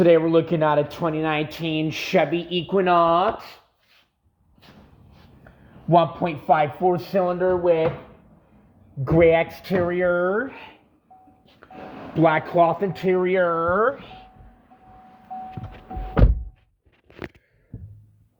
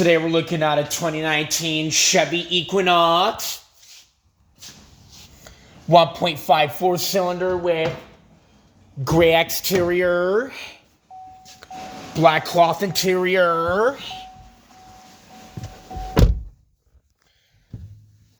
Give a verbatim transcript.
Today we're looking at a twenty nineteen Chevy Equinox. one point five four cylinder with gray exterior, black cloth interior.